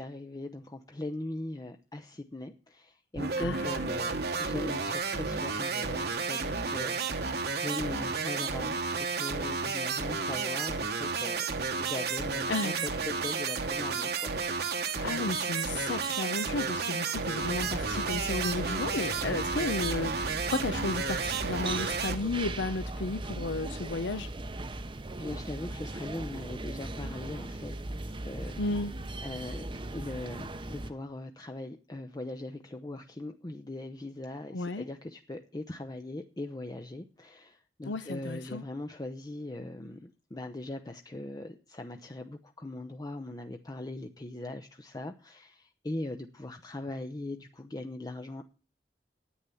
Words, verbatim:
Arrivé donc en pleine nuit, heu, à Sydney et en fait, heu, déjà la surprise je ne m'attendais pas du tout à ça. C'était vraiment savoir en fait, heu, j'avais mon de la première nuit, quoi. Ah mais c'est une sacrée aventure parce que du coup, tu es vraiment parti comme ça au milieu du vent mais, heu, est-ce qu'il y a une pourquoi tu as choisi particulièrement l'Australie et pas un autre pays pour, heu, ce voyage? Mais je t'avoue que l'Australie, on m'en avait déjà parlé en fait, heu Mmh. heu, de de pouvoir, heu, travailler, heu, voyager avec le Working Holiday Visa et Ouais. c'est-à-dire que tu peux et travailler et voyager. Donc Ouais, c'est heu, j'ai intéressant. vraiment choisi, hem, ben, déjà parce que ça m'attirait beaucoup comme endroit, on m'en avait parlé, les paysages, tout ça et heu, de pouvoir travailler, du coup gagner de l'argent